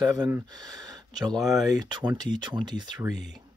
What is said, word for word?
seven, July twenty twenty-three.